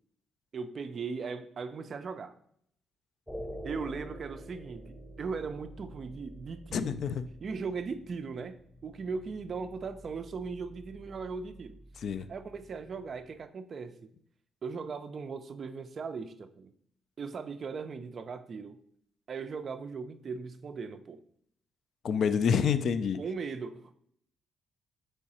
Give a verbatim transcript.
Eu peguei, aí, aí eu comecei a jogar. Eu lembro que era o seguinte, eu era muito ruim de, de tiro. E o jogo é de tiro, né? O que meio que dá uma contradição. Eu sou ruim em jogo de tiro e vou jogar jogo de tiro. Aí Sim. eu comecei a jogar, e o que que acontece? Eu jogava de um modo sobrevivencialista, pô. Eu sabia que eu era ruim de trocar tiro. Aí eu jogava o jogo inteiro me escondendo, pô. Com medo de. Entendi. Com medo.